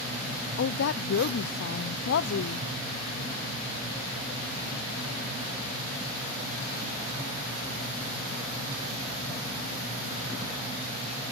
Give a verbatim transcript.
Oh, that will be fun. Lovely.